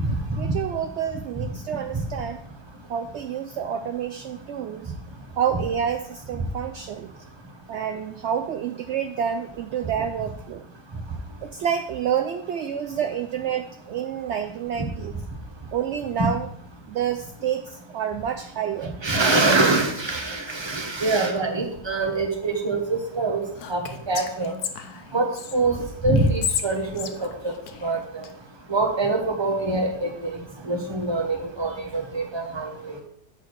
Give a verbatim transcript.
Future workers needs to understand how to use the automation tools, how A I system functions, and how to integrate them into their workflow. It's like learning to use the internet in nineteen nineties. Only now the stakes are much higher. Yeah, right. And educational systems have to catch up. Most schools still teach traditional subjects, but uh, not enough about A I ethics, machine learning, or even data handling.